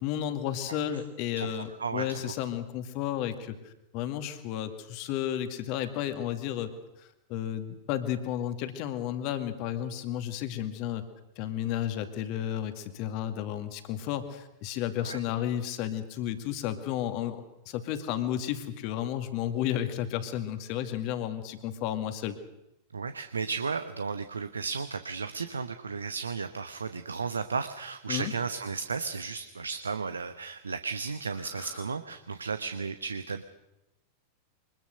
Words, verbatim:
Mon endroit seul et Ton heu, confort, ouais, ouais, c'est ça, mon confort et que vraiment je sois tout seul et cetera et pas, on va dire, heu heu, pas dépendant de quelqu'un, loin de là, mais par exemple, si moi je sais que j'aime bien, heu, faire le ménage à telle heure et cetera, d'avoir mon petit confort et si la ouais. personne arrive, salit tout et tout, ça peut en en ça peut être un motif que vraiment je m'embrouille avec la personne, donc c'est vrai que j'aime bien avoir mon petit confort à moi seul. Ouais, mais tu vois, dans les colocations, tu as plusieurs types hein, de colocations. Il y a parfois des grands apparts où Mmh. chacun a son espace. Il y a juste, bah, je sais pas moi, la, la cuisine qui est un espace commun. Donc là, tu mets, tu établis